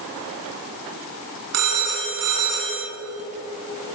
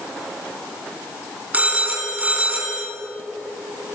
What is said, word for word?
(no speech)